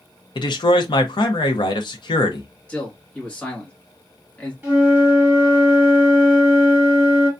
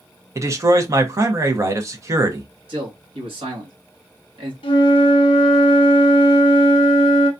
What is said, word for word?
It destroys my primary right of security. Still, he was silent. And